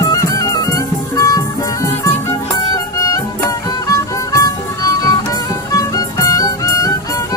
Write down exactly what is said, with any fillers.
(no speech)